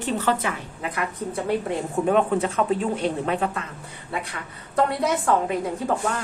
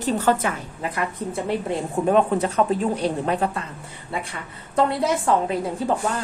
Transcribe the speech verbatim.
คิมเข้าใจนะคะคิมจะไม่เบรมคุณไม่ว่าคุณจะเข้าไปยุ่งเองหรือไม่ก็ตามนะคะตรงนี้ได้สองเหรียญอย่างที่บอกว่า